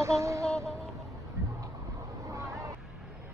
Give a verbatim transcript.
Oh.